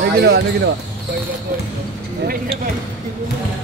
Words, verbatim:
Ano ginawa? Ano ginawa?